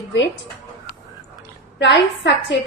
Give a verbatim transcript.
with price such a